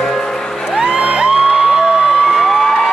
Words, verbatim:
(no speech)